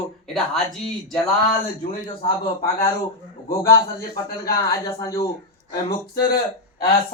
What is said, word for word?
एडा हाजी जलाल जुणे जो साहब पागारो गोगा सर जे पटन का आज असा जो मुक्तसर